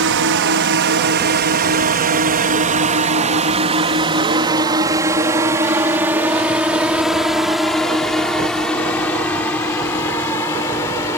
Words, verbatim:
(no speech)